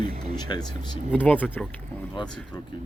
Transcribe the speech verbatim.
Виходить, в сім'ї. У двадцять років. У двадцять років.